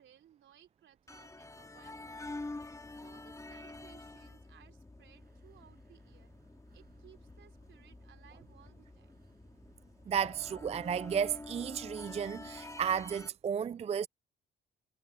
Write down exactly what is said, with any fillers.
Israel, Neukirchen Reservoir, so the celebrations are spread throughout the year. It keeps the spirit alive all the time. That's true, and I guess each region adds its own twist